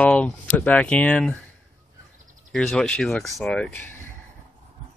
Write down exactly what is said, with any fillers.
all put back in. Here's what she looks like.